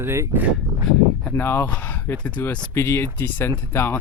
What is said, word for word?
lake, and now we have to do a speedy descent down.